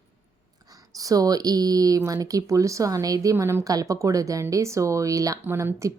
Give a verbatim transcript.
So, ఈ మనకి పులుసు అనేది మనం కలపకూడదండి. సో, ఇలా మనం తిప్